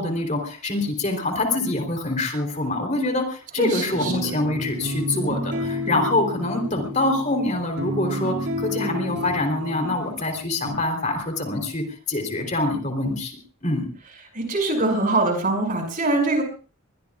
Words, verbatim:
的那种身体健康，他自己也会很舒服嘛。我会觉得这个是我目是是。前为止去做的，然后可能等到后面了，如果说科技还没有发展到那样，那我再去想办法说怎么去解决这样的一个问题。嗯。诶，这是个很好的方法。既然这个